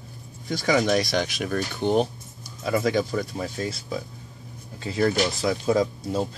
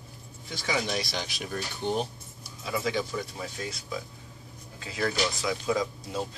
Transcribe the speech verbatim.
Feels kind of nice, actually. Very cool. I don't think I put it to my face, but okay, here it goes. So I put up Notepad.